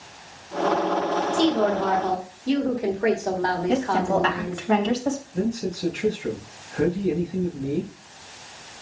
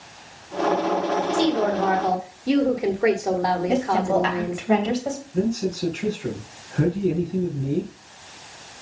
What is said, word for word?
Hey, Lord of Arkle, you who can pray so loudly. This simple act renders the... Then said Sir Tristram, heard ye anything of me?